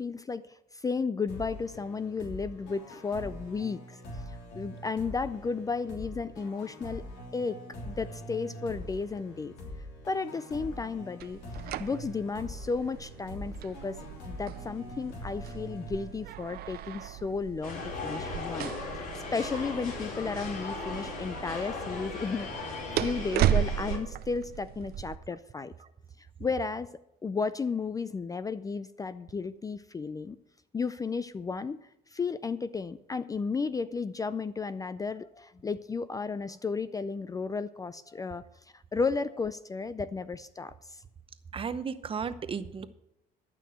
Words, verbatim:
feels like saying goodbye to someone you lived with for weeks. And that goodbye leaves an emotional ache that stays for days and days. But at the same time, buddy, books demand so much time and focus that something I feel guilty for taking so long to finish one. Especially when people around me finish entire series in a few days while I'm still stuck in a chapter five. Whereas watching movies never gives that guilty feeling. You finish one, feel entertained, and immediately jump into another like you are on a storytelling roller coaster, uh, roller coaster that never stops. And we can't ignore